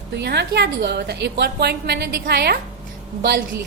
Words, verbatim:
तो यहाँ क्या दिया हुआ था, एक और पॉइंट मैंने दिखाया, बल्क